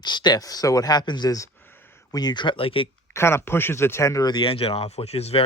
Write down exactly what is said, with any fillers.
stiff. So what happens is when you try, like, it kind of pushes the tender of the engine off, which is very